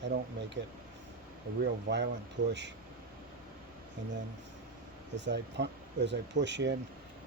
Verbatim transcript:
I don't make it a real violent push. And then as I, as I push in,